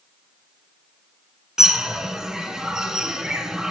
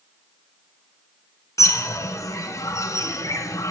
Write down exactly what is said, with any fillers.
(no speech)